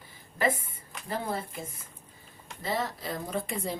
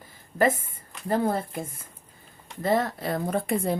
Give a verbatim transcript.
بس ده مركز، ده مركز زي